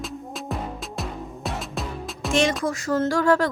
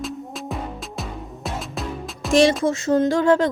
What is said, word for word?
তেল খুব সুন্দরভাবে